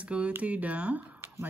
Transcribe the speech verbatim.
Let's go to the